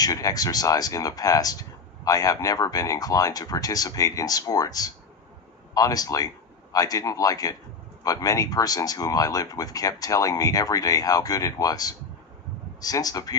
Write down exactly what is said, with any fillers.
should exercise in the past, I have never been inclined to participate in sports. Honestly, I didn't like it, but many persons whom I lived with kept telling me every day how good it was. Since the